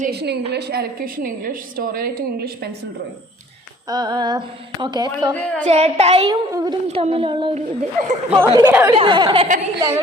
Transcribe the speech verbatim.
Nation English, elocution English, story writing English, pencil drawing. Okay, ചേട്ടായും ഇവരും തമ്മിലുള്ള ഒരു ഇത്